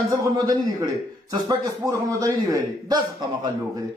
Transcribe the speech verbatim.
نزل غنوداني دي كلي تسباك سبور غنوداني دي بالي داس قام قال له